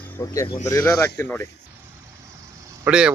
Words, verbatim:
okay, ಒಂದು ರಿರರ್ ಹಾಕ್ತೀನಿ ನೋಡಿ ನೋಡಿ